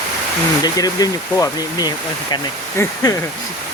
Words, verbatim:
อืมอย่าลืมยืมหยุดโค้แบบนี้นี่วันกันเลย